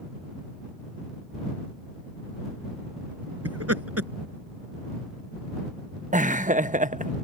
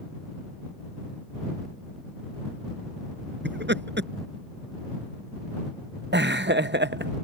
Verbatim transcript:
(no speech)